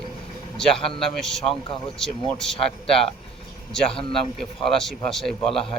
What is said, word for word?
জাহান্নামের সংখ্যা হচ্ছে মোট ষাটটা। জাহান্নামকে ফরাসি ভাষায় বলা হয়